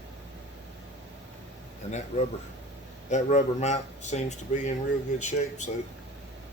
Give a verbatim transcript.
And that rubber, that rubber mount seems to be in real good shape, so